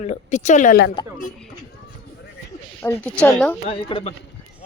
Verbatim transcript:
పిచ్చోళ్ళు వాళ్ళంతా వాళ్ళు పిచ్చోళ్ళు